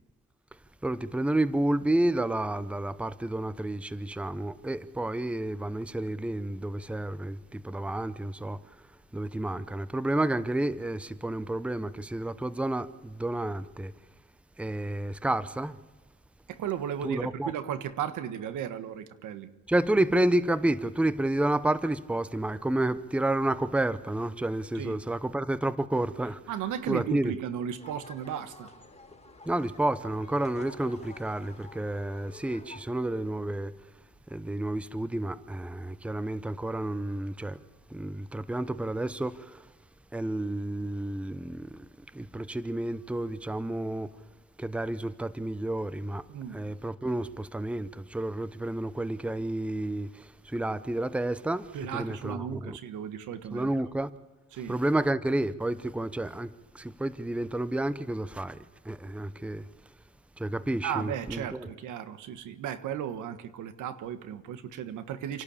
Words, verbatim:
Loro ti prendono i bulbi dalla, dalla parte donatrice, diciamo, e poi vanno a inserirli in dove serve, tipo davanti, non so, dove ti mancano. Il problema è che anche lì eh, si pone un problema, che se la tua zona donante è scarsa, E quello volevo tu dire, per cui dopo... da qualche parte li devi avere allora i capelli. Cioè tu li prendi, capito? Tu li prendi da una parte e li sposti, ma è come tirare una coperta, no? Cioè nel senso, Sì. se la coperta è troppo corta, Ah, non è che tu li la tiri. duplicano, li spostano e basta. No, li spostano, ancora non riescono a duplicarli perché sì, ci sono delle nuove, eh, dei nuovi studi, ma eh, chiaramente ancora non, cioè, il trapianto per adesso è il, il procedimento, diciamo, che dà risultati migliori, ma Mm. è proprio uno spostamento, cioè loro ti prendono quelli che hai sui lati della testa I e te li lati sulla nuca, mettono sì, dove di solito sulla non è il caso. nuca. Il Sì. problema è che anche lì, poi ti, qua- cioè, an- se poi ti diventano bianchi, cosa fai? Eh, eh, anche, cioè, capisci? Ah, beh, Un certo, è po'. chiaro, sì, sì. Beh, quello anche con l'età poi prima o poi succede, ma perché dici